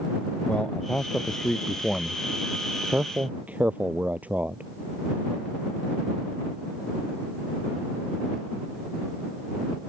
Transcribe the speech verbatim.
Well, I passed up a street before me. Careful, careful where I trod.